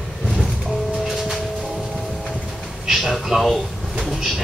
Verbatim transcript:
Stadtlau umstellen.